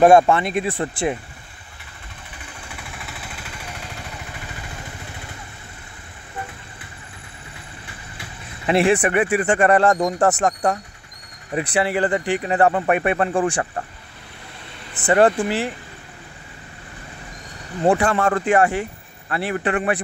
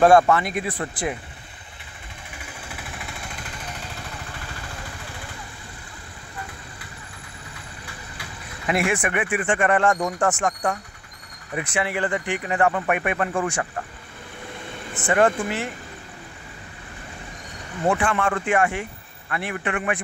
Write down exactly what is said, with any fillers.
बघा पाणी किती स्वच्छ आहे. आणि हे सगळे तीर्थ करायला दोन तास लागता. रिक्षाने गेलं तर ठीक, नाही तर आपण पायी पायी पण करू शकता. सरळ तुम्ही मोठा मारुती आहे आणि विठ्ठल रुक्माई